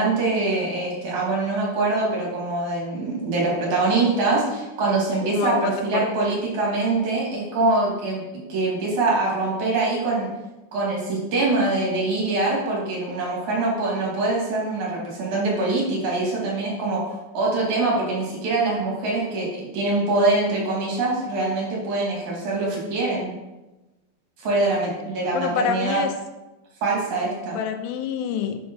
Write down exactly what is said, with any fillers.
Este, ah, bueno, no me acuerdo, pero como de, de los protagonistas, cuando se empieza no, a perfilar políticamente, es como que, que empieza a romper ahí con, con el sistema de, de Gilead, porque una mujer no puede, no puede ser una representante política, y eso también es como otro tema, porque ni siquiera las mujeres que tienen poder, entre comillas, realmente pueden ejercer lo que quieren, fuera de la, de la bueno, maternidad para mí es, falsa esta. Para mí...